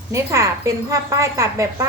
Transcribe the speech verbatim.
นี่ค่ะเป็นผ้าป้ายตัดแบบป้าย